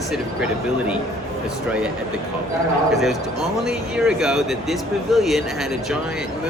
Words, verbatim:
Set of credibility Australia at the COP, because it was only a year ago that this pavilion had a giant